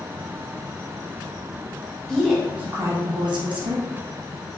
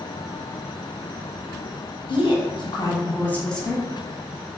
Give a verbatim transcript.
"Eat it," he cried in a hoarse whisper.